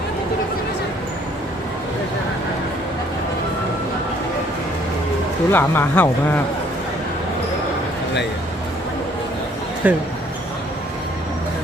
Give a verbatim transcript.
ดูหลามหมาเห่ามากอะไรอ่ะ